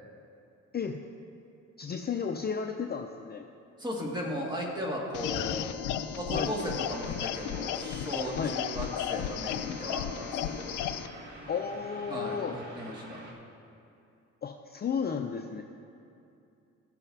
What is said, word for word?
え、実際に教えられてたんですね。そうですね。でも相手はこう、まあ、高校生とかもいたけど、小中学生がメインではあったんですけど。おお、はい、やってました。あ、そうなんですね。